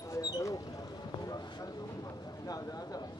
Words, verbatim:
Nada, nada.